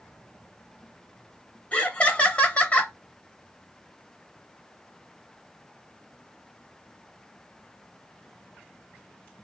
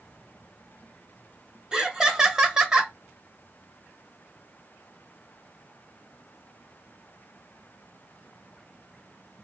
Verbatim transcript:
(no speech)